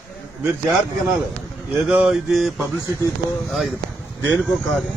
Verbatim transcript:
మీరు జాగ్రత్తగా వినాలి. ఏదో ఇది పబ్లిసిటీకో దేనికో కాదు.